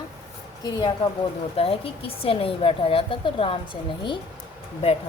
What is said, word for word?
क्रिया का बोध होता है कि किससे नहीं बैठा जाता, तो राम से नहीं बैठा।